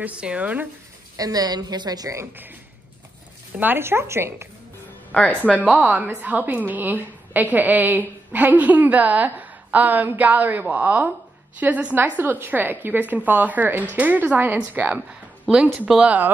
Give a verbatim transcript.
here soon. And then here's my drink. The Mighty Trout drink. All right, so my mom is helping me, A K A hanging the um, gallery wall. She has this nice little trick. You guys can follow her interior design Instagram, linked below.